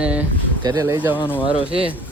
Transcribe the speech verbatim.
ઘરે લઈ જવાનો વારો છે